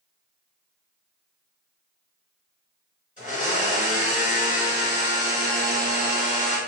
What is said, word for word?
(no speech)